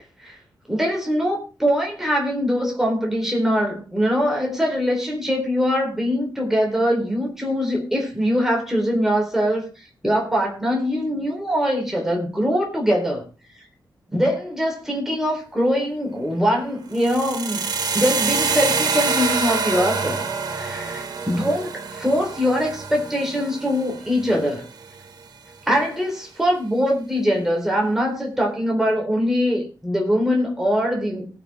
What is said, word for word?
There is no point having those competition, or you know it's a relationship, you are being together, you choose. If you have chosen yourself, your partner, you knew all each other, grow together. Then just thinking of growing one, you know just being selfish and thinking of yourself. Don't force your expectations to each other. And it is for both the genders. I'm not s- talking about only the woman or the